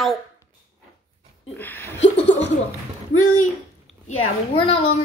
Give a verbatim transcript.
Ow. Really? Yeah, but we're not longer